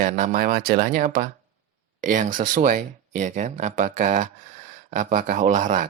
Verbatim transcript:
Ya, nama majalahnya apa? Yang sesuai, ya kan? Apakah apakah olahraga